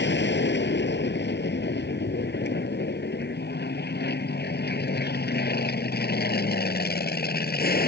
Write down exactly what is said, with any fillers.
(no speech)